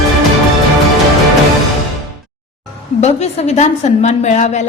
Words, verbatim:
भव्य संविधान सन्मान मेळाव्याला